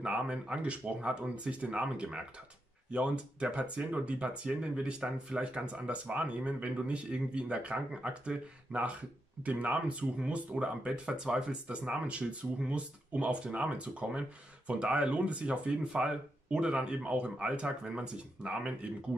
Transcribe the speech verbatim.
Namen angesprochen hat und sich den Namen gemerkt hat. Ja, und der Patient oder die Patientin wird dich dann vielleicht ganz anders wahrnehmen, wenn du nicht irgendwie in der Krankenakte nach dem Namen suchen musst oder am Bett verzweifelst das Namensschild suchen musst, um auf den Namen zu kommen. Von daher lohnt es sich auf jeden Fall oder dann eben auch im Alltag, wenn man sich Namen eben gut